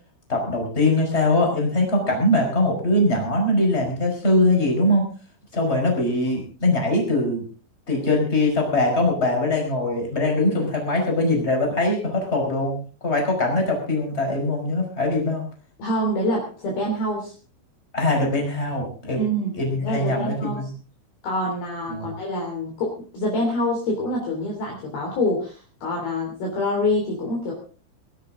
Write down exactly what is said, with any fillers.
Tập đầu tiên hay sao á, em thấy có cảnh mà có một đứa nhỏ nó đi làm gia sư hay gì, đúng hông? Xong rồi nó bị nó nhảy từ từ trên kia, xong bà có một bà bả đang ngồi, bà đang đứng trong thang máy, xong bả nhìn ra bả thấy bả hết hồn luôn. Có phải có cảnh đó trong phim hông ta? Em cũng hông nhớ, phải phim đó hông? Hông, đấy là The Penthouse. À, The Penthouse, em Ừm, em đây hay là The nhầm cái phim đó. Penthouse. Còn, à, còn Ừm. đây là cũng The Penthouse thì cũng là, kiểu như, dạng, kiểu, báo thù, còn, à, The Glory thì cũng, kiểu